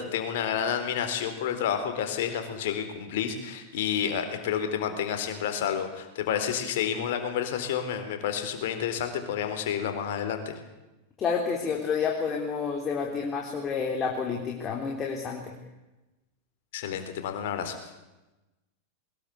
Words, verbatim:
tengo una gran admiración por el trabajo que haces, la función que cumplís y uh, espero que te mantengas siempre a salvo. ¿Te parece si seguimos la conversación? Me, me pareció súper interesante, podríamos seguirla más adelante. Claro que sí, otro día podemos debatir más sobre la política, muy interesante. Excelente, te mando un abrazo.